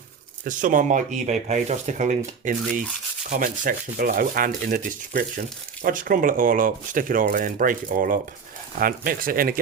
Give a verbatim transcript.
There's some on my eBay page. I'll stick a link in the comment section below and in the description. I'll just crumble it all up, stick it all in, break it all up, and mix it in again.